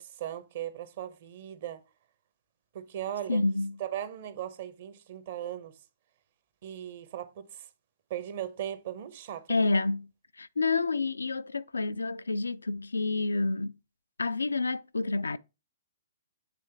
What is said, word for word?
profissão que é para sua vida. Porque, olha, se Sim. trabalhar num negócio aí vinte, trinta anos e falar, putz, perdi meu tempo, é muito chato, né? É. Não, e, e outra coisa, eu acredito que hum, a vida não é o trabalho.